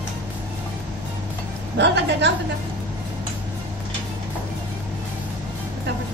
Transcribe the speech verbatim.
Đó, taga daw, taga.